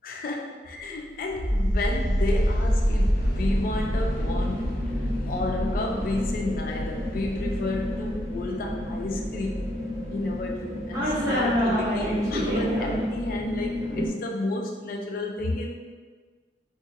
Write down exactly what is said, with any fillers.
And when they ask if we want a corn or a cup, we say neither. We prefer to hold the ice cream in our hand and I start licking our empty hand like it's the most natural thing in